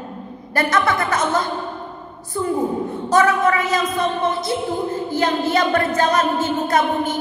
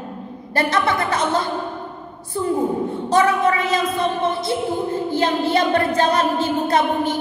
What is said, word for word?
Dan apa kata Allah? Sungguh orang-orang yang sombong itu yang dia berjalan di muka bumi